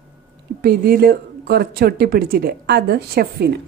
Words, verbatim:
ഇപ്പം ഇതിൽ കുറച്ച് ഒട്ടി പിടിച്ചിട്ട് അത് ഷെഫിന്.